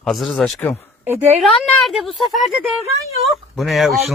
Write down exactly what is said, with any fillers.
Hazırız aşkım. E Devran nerede? Bu sefer de Devran yok. Bu ne ya? Işın